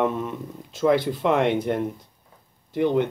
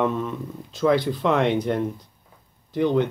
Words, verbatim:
um, try to find and deal with